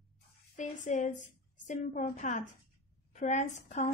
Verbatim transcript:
This is simple part. Press Ctrl